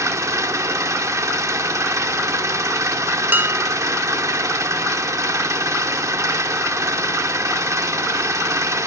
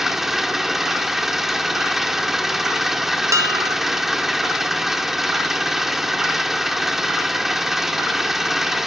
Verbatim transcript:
(no speech)